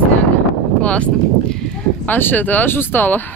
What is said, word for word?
Классно. Аж это, аж устала.